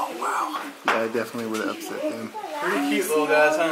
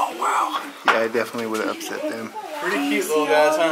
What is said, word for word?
Oh wow. Yeah, I definitely would have upset them. Pretty cute little guys, huh?